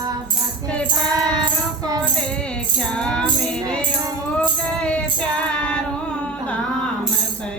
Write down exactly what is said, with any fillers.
बातें पैरों को देखा मेरे हो गए प्यारों धाम से।